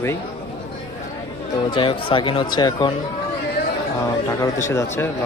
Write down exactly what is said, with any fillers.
তো যাই হোক, সাকিন হচ্ছে এখন ঢাকার উদ্দেশ্যে যাচ্ছে।